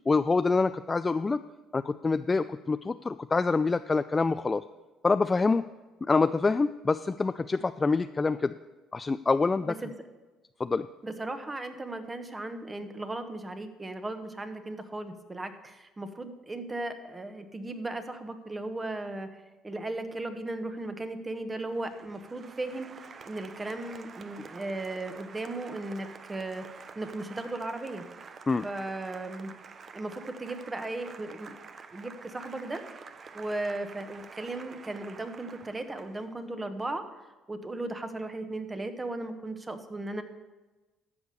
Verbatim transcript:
وهو ده اللي أنا كنت عايز أقوله لك، أنا كنت متضايق وكنت متوتر وكنت عايز أرمي لك كلا كلام وخلاص، فأنا بافهّمه أنا متفهّم بس أنت ما كانش ينفع ترمي لي الكلام كده، عشان أولًا ده بس كان بص اتفضلي. بصراحة أنت ما كانش عن أنت الغلط مش عليك، يعني الغلط مش عندك أنت خالص، بالعكس المفروض أنت آآ تجيب بقى صاحبك اللي هو اللي قال لك يالّا بينا نروح المكان التاني ده، اللي هو المفروض فاهم إن الكلام م آآ قدّامه إنك آه، إنكم مش هتاخدوا العربية، ف إمم. آمم المفروض كنت جِبت بقى إيه، ك جِبت صاحبك ده وف واتكلم كان قدّامكم أنتم التلاتة أو قدّامكم أنتم الأربعة وتقول له ده حصل واحد، اتنين، تلاتة وأنا ما كنتش أقصد إن أنا